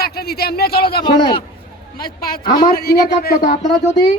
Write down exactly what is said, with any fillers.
আমার clear cut কথা, আপনারা যদি